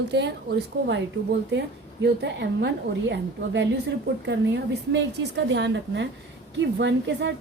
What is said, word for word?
बोलते हैं और इसको वाई टू बोलते हैं। ये होता है एम वन और ये एम टू। वैल्यू सिर्फ पुट करनी है। अब इसमें एक चीज़ का ध्यान रखना है कि वन के साथ